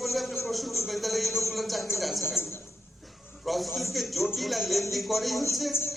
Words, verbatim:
বলে আপনি প্রশ্ন তুলবেন তাহলে এই লোকগুলোর চাকরিটা আছে কেন? প্রসিকিউটরকে জটিল আর লেন্দি করেই হচ্ছে